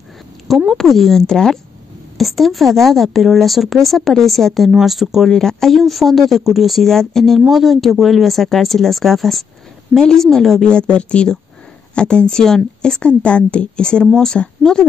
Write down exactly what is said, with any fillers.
¿Cómo ha podido entrar? Está enfadada, pero la sorpresa parece atenuar su cólera. Hay un fondo de curiosidad en el modo en que vuelve a sacarse las gafas. Melis me lo había advertido. Atención, es cantante, es hermosa, no debe